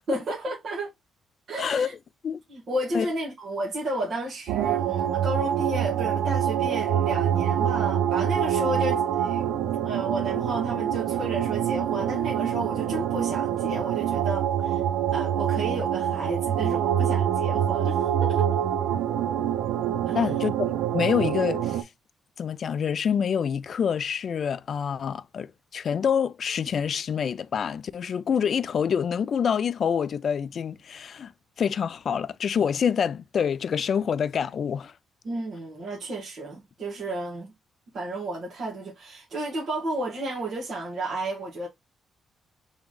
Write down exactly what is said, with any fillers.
我就是那种，我记得我当时，嗯，高中毕业不是大学毕业两年吧，反正那个时候就，呃，我男朋友他们就催着说结婚，但那个时候我就真不想结，我就觉得，呃，我可以有个孩子，但是我不想结婚。那就是没有一个怎么讲，人生没有一刻是啊、呃全都十全十美的吧？就是顾着一头就能顾到一头，我觉得已经非常好了。这是我现在对这个生活的感悟。嗯，那确实就是，反正我的态度就就就包括我之前我就想着，哎，我觉得。